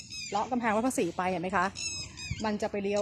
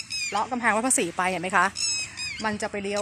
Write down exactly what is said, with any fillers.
เลาะกำแพงวัดภาษีไปเห็นไหมคะมันจะไปเลี้ยว